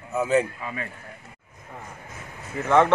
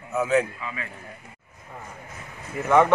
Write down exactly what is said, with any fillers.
ఆమేన్ ఆమేన్. ఈ లాక్డౌన్